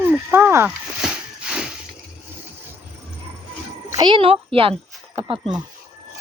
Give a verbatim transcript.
Ano pa? Ayan oh, yan. Tapat mo.